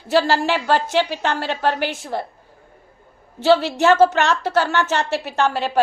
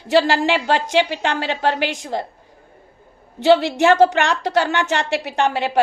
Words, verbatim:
जो नन्हे बच्चे पिता मेरे परमेश्वर जो विद्या को प्राप्त करना चाहते पिता मेरे